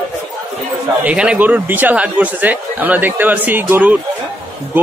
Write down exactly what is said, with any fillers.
এখানে গরুর বিশাল হাট বসেছে, আমরা দেখতে পাচ্ছি গরুর